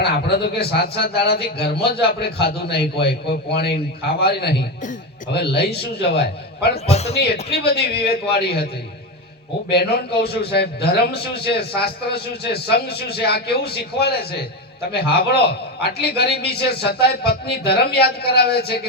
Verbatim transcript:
પણ આપણે તો કે સાત સાત દાડાથી ઘરમાં જ આપણે ખાધું નહીં, કોઈ કોઈ પાણી ખાવાય નહીં, હવે લઈ શું જવાય? પણ પત્ની એટલી બધી વિવેકવાળી હતી. હું બહેનોને કહું છું, સાહેબ ધર્મ શું છે, શાસ્ત્ર શું છે, સંઘ શું છે, આ કેવું શીખવાડે છે તમે સાંભળો. આટલી ગરીબી છે છતાંય પત્ની ધર્મ યાદ કરાવે છે કે